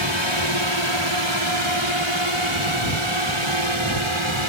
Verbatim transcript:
(no speech)